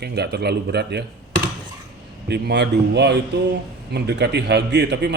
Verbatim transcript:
Oke, nggak terlalu berat ya. lima puluh dua itu mendekati H G tapi